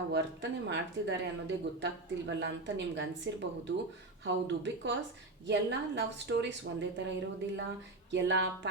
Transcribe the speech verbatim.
ವರ್ತನೆ ಮಾಡ್ತಿದ್ದಾರೆ ಅನ್ನೋದೇ ಗೊತ್ತಾಗ್ತಿಲ್ವಲ್ಲ ಅಂತ ನಿಮ್ಗೆ ಅನಿಸಿರಬಹುದು. ಹೌದು, ಬಿಕಾಸ್ ಎಲ್ಲ ಲವ್ ಸ್ಟೋರೀಸ್ ಒಂದೇ ಥರ ಇರೋದಿಲ್ಲ, ಎಲ್ಲ